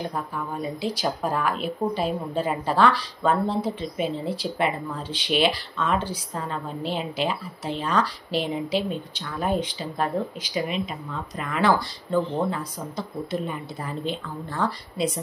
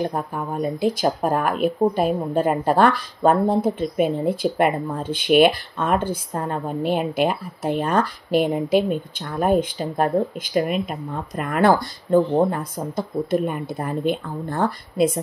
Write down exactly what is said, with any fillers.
కావాలంటే చెప్పరా, ఎక్కువ time ఉండరంటగా, one month trip ఏనని చెప్పాడమ్మా Rishi. Order ఇస్తాను అవన్నీ అంటే, అత్తయ్య నేనంటే మీకు చాలా ఇష్టం కాదు. ఇష్టమేంటమ్మా, ప్రాణం. నువ్వు నా సొంత కూతురు లాంటి దానివి. అవునా? నిజం